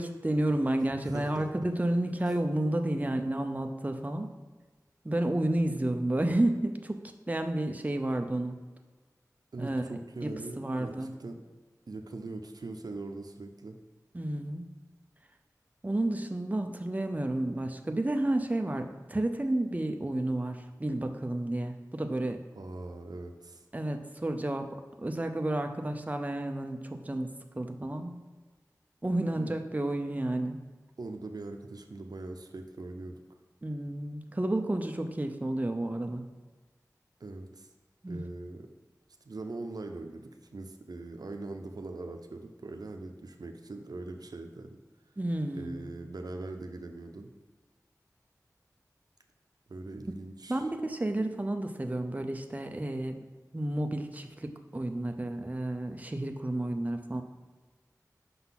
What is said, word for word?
Kitleniyorum ben gerçekten. Yani arka editörün hikaye umurumda değil yani ne anlattığı falan. Ben oyunu izliyorum böyle. Çok kitleyen bir şey vardı onun. Evet, çok Ee, yapısı vardı. gerçekten yakalıyor, tutuyor seni orada sürekli. Hı hı. Onun dışında hatırlayamıyorum başka. Bir de her şey var. T R T'nin bir oyunu var. Bil bakalım diye. Bu da böyle Aa, evet. evet soru cevap. Özellikle böyle arkadaşlarla yan yana çok canı sıkıldı falan. Oynanacak bir oyun yani. Onu da bir arkadaşımla bayağı sürekli oynuyorduk. Hmm, Kalabalık olunca çok keyifli oluyor bu arada. Evet. Ee, işte biz ama online oynuyorduk. İkimiz e, aynı anda falan aratıyorduk böyle hani düşmek için öyle bir şeydi. Hmm. Ee, beraber de giremiyordu. Böyle ilginç. Ben bir de şeyleri falan da seviyorum. Böyle işte e, mobil çiftlik oyunları, e, şehir kurma oyunları falan.